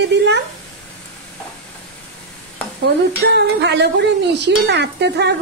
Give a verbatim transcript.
দিলাম, হলুদটা আমি ভালো করে মিশিয়ে নাড়তে থাকবো।